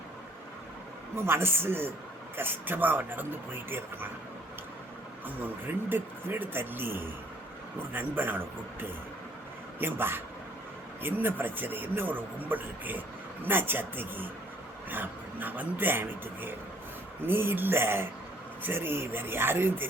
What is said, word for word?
நம்ம மனசு கஷ்டமாக நடந்து போயிட்டே இருக்கலாம். அவன் ரெண்டு வீடு தள்ளி ஒரு நண்பன் அவனை கூப்பிட்டு, ஏன்பா என்ன பிரச்சனை, என்ன ஒரு கும்பல் இருக்கு, என்னாச்சு அத்தைக்கு? நான் வந்தேன் வீட்டுக்கு, நீ இல்லை, சரி வேறு யாரையும் தெரியும்